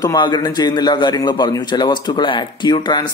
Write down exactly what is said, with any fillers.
ആഗിരണം ചെയ്യുന്നില്ല കാര്യങ്ങൾ പറഞ്ഞു. ചില വസ്തുക്കൾ ആക്റ്റീവ് ട്രാൻസ്